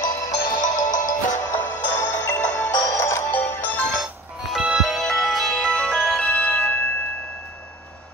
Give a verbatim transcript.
(no speech)